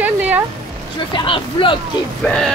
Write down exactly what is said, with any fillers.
Léa, je veux faire un vlog qui fait.